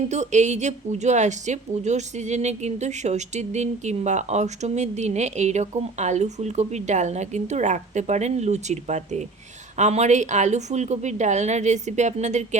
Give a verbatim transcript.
কিন্তু এই যে পুজো আসছে, পুজোর সিজনে কিন্তু ষষ্ঠীর দিন কিংবা অষ্টমীর দিনে এই রকম আলু ফুলকপির ডালনা কিন্তু রাখতে পারেন লুচির পাতে। আমার এই আলু ফুলকপির ডালনার রেসিপি আপনাদের